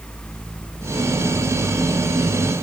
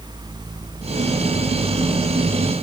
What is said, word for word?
(no speech)